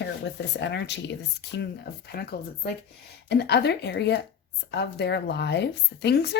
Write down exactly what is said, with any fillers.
here with this energy, this King of Pentacles. It's like in other areas of their lives, things